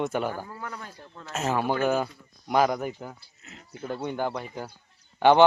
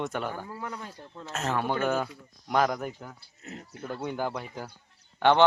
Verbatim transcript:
चला होता. मग मला माहिती आहे फोन आला. मग महाराज इथं तिकडे गोविंदा आबा इथं आबा